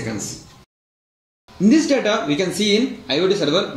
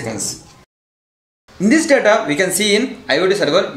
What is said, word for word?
In this data, we can see in IoT server